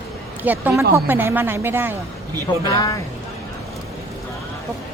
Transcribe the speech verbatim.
เกลียดตรงมันพกไปไหนมาไหนไม่ได้อะบีพกไม่ได้